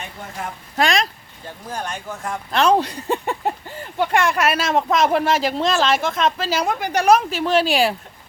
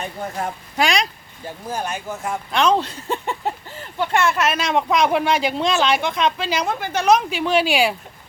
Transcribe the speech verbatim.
ไรก็ครับฮะอยากเมื่อไรก็ครับเอาพ่อค้าขายน้ำมะพร้าวเพิ่นมาอยากเมื่อไรก็ครับเป็นอย่างว่าเป็นตะล่องตีมือเนี่ย